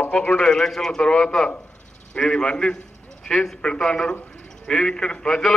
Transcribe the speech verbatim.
తప్పకుండా ఎలక్షన్ల తర్వాత నేను ఇవన్నీ చేసి పెడతా అన్నారు. నేను ఇక్కడ ప్రజల